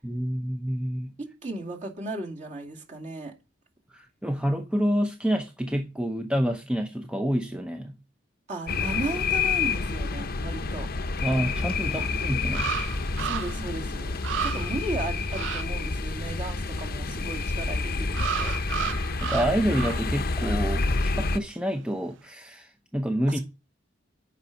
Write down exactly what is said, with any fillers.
うーん。一気に若くなるんじゃないですかね。でも、ハロプロ好きな人って結構歌が好きな人とか多いですよね。あ、生歌なんですよね、割と。ああ、ちゃんと歌ってるんですね。そうです、そうです。ちょっと無理ある、あると思うんですよね。ダンスとかもすごい力入れてるので。なんかアイドルだと結構、口パクしないと、なんか無理